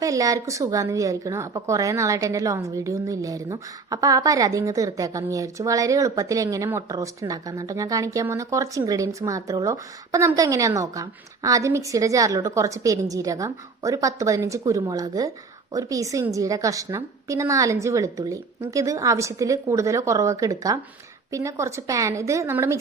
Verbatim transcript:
അപ്പോൾ എല്ലാവർക്കും സുഖമാണെന്ന് വിചാരിക്കണം. അപ്പോൾ കുറേ നാളായിട്ട് എൻ്റെ ലോങ് വീഡിയോ ഒന്നും ഇല്ലായിരുന്നു. അപ്പോൾ ആ പരാതി അങ്ങ് തീർത്തേക്കാമെന്ന് വിചാരിച്ചു. വളരെ എളുപ്പത്തിൽ എങ്ങനെ മുട്ട റോസ്റ്റ് ഉണ്ടാക്കാം കേട്ടോ ഞാൻ കാണിക്കാൻ പോകുന്ന കുറച്ച് ഇൻഗ്രീഡിയൻസ് മാത്രമേ ഉള്ളൂ. അപ്പോൾ നമുക്ക് എങ്ങനെയാണെന്ന് നോക്കാം. ആദ്യം മിക്സിയുടെ ജാറിലോട്ട് കുറച്ച് പെരിഞ്ചീരകം, ഒരു പത്ത് പതിനഞ്ച് കുരുമുളക്, ഒരു പീസ് ഇഞ്ചിയുടെ കഷ്ണം, പിന്നെ നാലഞ്ച് വെളുത്തുള്ളി. നമുക്കിത് ആവശ്യത്തിൽ കൂടുതലോ കുറവൊക്കെ എടുക്കാം. പിന്നെ കുറച്ച് പാൻ, ഇത് നമ്മുടെ